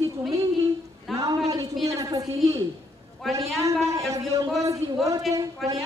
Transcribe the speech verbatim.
Siku mingi, naomba nitumie nafasi hii kwa niaba ya viongozi wote, kwa